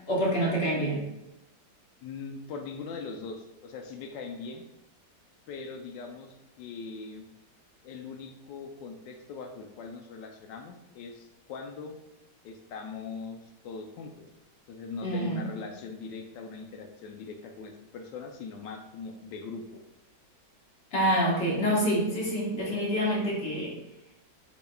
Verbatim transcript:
o porque no te caen bien? Mm, por ninguno de los dos. O sea, sí me caen bien, pero digamos que el único contexto bajo el cual nos relacionamos es cuando estamos todos juntos. Entonces no tengo una Mm, relación directa, una interacción directa con esas personas, sino más como de grupo. Ah, ok. No, sí, sí, sí, definitivamente que